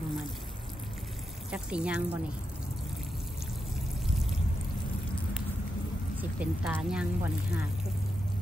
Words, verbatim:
มันจักสีย่างบ่นี่สิเป็นตาย่างบ่นี่หา